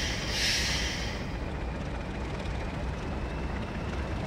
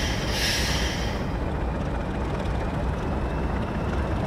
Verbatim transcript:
(no speech)